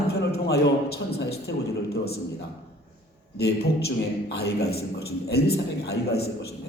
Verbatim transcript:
편을 통하여 천사의 수태고지를 들었습니다. 내 복 중에 아이가 있을 것인데, 엘리사벳에게 아이가 있을 것인데